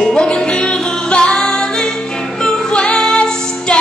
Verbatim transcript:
Walking through the